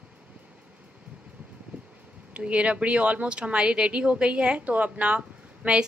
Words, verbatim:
तो ये रबड़ी ऑलमोस्ट हमारी रेडी हो गई है। तो अब ना मैं